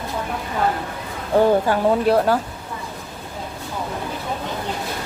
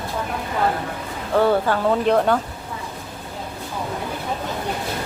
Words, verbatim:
เออทางโน้นเยอะเนาะ